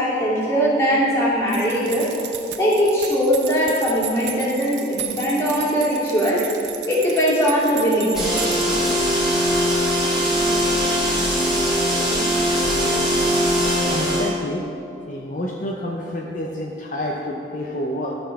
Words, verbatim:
cultural dance are married, like it shows that commitment doesn't depend on the rituals, it depends on the belief. Exactly. Emotional commitment isn't tied to paperwork.